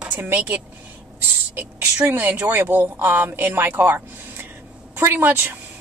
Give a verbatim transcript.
to make it extremely enjoyable um, in my car. Pretty much